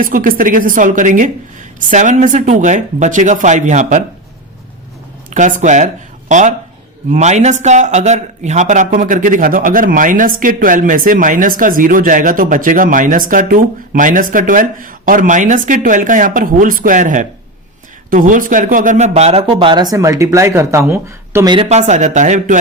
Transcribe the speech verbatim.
इसको किस तरीके से सॉल्व करेंगे, सेवन में से टू गए, बचेगा फाइव यहां पर का स्क्वायर, और माइनस का अगर यहां पर आपको मैं करके दिखाता हूं, अगर माइनस के ट्वेल्व में से माइनस का जीरो जाएगा तो बचेगा माइनस का टू, माइनस का ट्वेल्व, और माइनस के ट्वेल्व का यहां पर होल स्क्वायर है, तो होल स्क्वायर को अगर मैं बारह को बारह से मल्टीप्लाई करता हूं तो मेरे पास आ जाता है